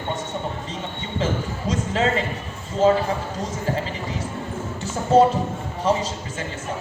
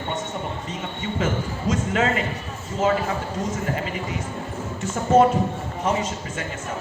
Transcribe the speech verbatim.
process of being a pupil who is learning, you already have the tools and the amenities to support how you should present yourself.